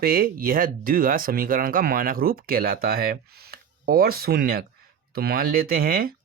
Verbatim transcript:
पे यह द्विघात समीकरण का मानक रूप कहलाता है। और शून्यक, तो मान लेते हैं